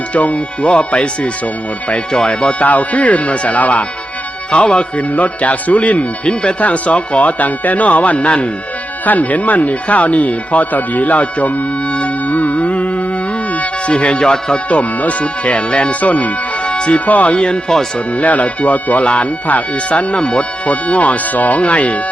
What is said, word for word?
จงตัวไปซื้อส่งหมดไปจอยบ่เตาขึ้นมาสารว่าเขาว่าขึ้นรถจากสุรินทร์พินไปทางสกอตั้งแต่นอวันนั้นขั้นเห็นมันนี่ข้าวนี่พอเท่าดีเล่าจมสิให้ยอดข้าวต้มแล้วสุดแขนแลนส้นสิพ่อเยียนพ่อสนแล้วละตัวตัวหลานภาคอีสานน้ำหมดพดง้อสองไง